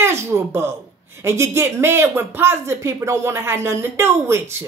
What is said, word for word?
miserable. And you get mad when positive people don't want to have nothing to do with you.